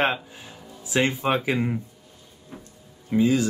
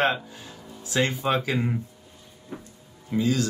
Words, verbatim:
Say fucking music.